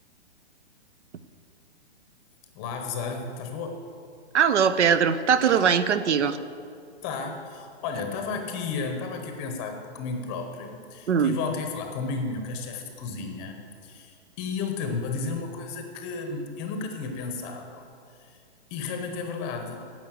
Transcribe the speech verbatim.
Olá, Rosário, estás boa? Alô, Pedro, está tudo bem contigo? Tá. Olha, estava aqui, eh, estava aqui a pensar comigo próprio. Tive Hum, ontem a falar com um amigo meu que é chefe de cozinha e ele teve-me a dizer uma coisa que eu nunca tinha pensado e realmente é verdade.